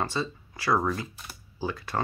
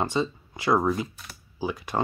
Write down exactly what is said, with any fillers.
That's it. Sure, Ruby. Lickitung.